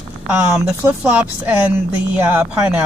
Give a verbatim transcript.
um, the flip-flops and the uh, pineapple.